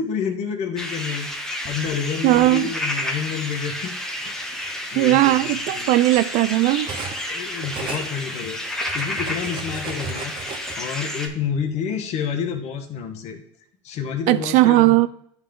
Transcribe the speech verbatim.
पूरी हिंदी में कर दी करने हाँ हाँ इतना फनी लगता था ना, बहुत फनी था क्योंकि कितना मिसमैच हो गया था। और एक मूवी थी शिवाजी द बॉस नाम से, शिवाजी द बॉस अच्छा हाँ